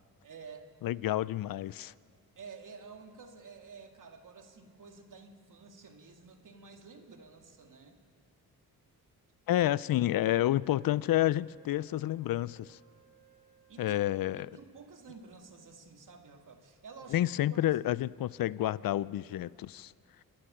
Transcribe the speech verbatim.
É, Legal demais. é, é a única. É, é, cara, agora assim, coisa da infância mesmo, eu tenho mais lembrança, né? É, assim, é, o importante é a gente ter essas lembranças. E tem, eu É, tenho poucas lembranças assim, sabe, Rafael? É lógico nem que quando. sempre a gente consegue guardar objetos.